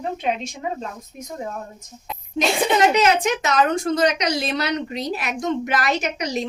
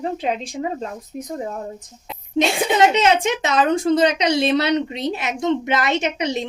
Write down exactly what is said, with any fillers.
একদম traditional blouse পিসও দেওয়া রয়েছে। নেক্সট কালারটাই আছে দারুণ সুন্দর একটা লেমন গ্রিন, একদম ব্রাইট একটা লেমন